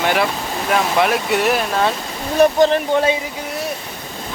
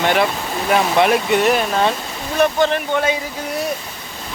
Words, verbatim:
மரம் எல்லாம் வழுக்குது. நான் உள்ள போறேன் போல இருக்குது.